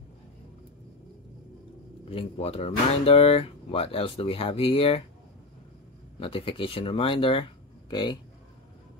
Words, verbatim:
Drink water reminder. What else do we have here? Notification reminder. Okay.